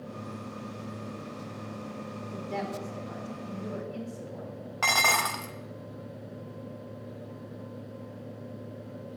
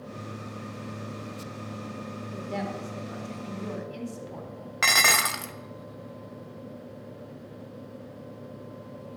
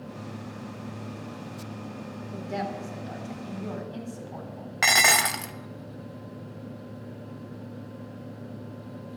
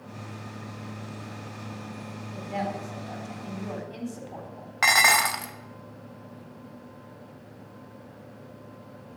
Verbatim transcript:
The devil is the bartender, and you're insupportable.